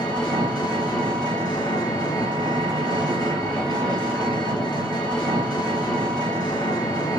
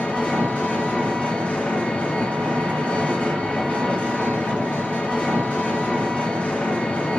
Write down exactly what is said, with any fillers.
(no speech)